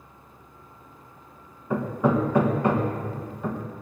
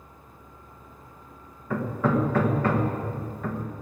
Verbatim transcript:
(no speech)